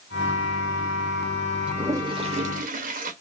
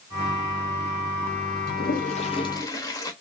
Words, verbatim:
(no speech)